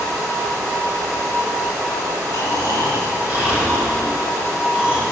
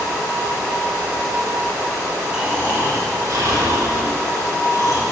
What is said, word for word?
(no speech)